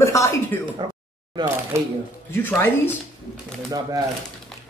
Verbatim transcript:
But I do. No, I hate you. Did you try these? No, they're not bad.